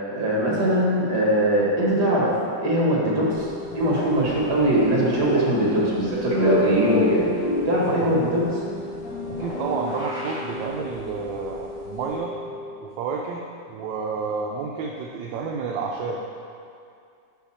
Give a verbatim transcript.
آه، مثلا آه، انت تعرف ايه هو الديتوكس؟ في مشروب مشهور قوي الناس بتشربه اسمه الديتوكس، بالذات الرياضيين وكده. تعرف ايه هو الديتوكس؟ اكيد طبعا، ده مشروب بيتعمل آه، ميه وفواكه، وممكن تت- يتعمل من الاعشاب.